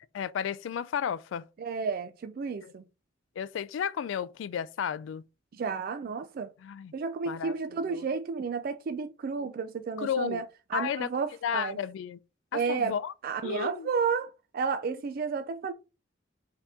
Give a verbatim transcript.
É, parecia uma farofa. É, tipo isso. Eu sei. Tu já comeu quibe assado? Já, nossa. Ai, Eu já comi quibe de todo maravilhoso. jeito, menina. Até quibe cru, pra você ter uma noção. A Cru. minha, a minha Ai, na avó comida faz. árabe. A sua É, avó? a minha avó, ela, esses dias eu até falei.